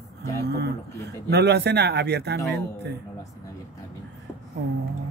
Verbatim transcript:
Ya es como los clientes. No lo hacen abiertamente. No, no lo hacen abiertamente. Oh.